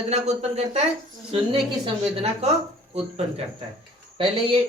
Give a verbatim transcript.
संवेदना को उत्पन्न करता है, सुनने की संवेदना को उत्पन्न करता है। पहले ये